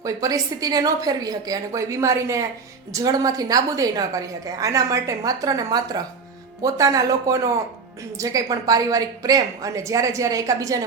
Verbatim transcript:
કોઈ પરિસ્થિતિને ન ફેરવી શકે અને કોઈ બીમારીને જળમાંથી નાબૂદી ન કરી શકે. આના માટે માત્ર ને માત્ર પોતાના લોકોનો જે કંઈ પણ પારિવારિક પ્રેમ અને જ્યારે જ્યારે એકાબીજાને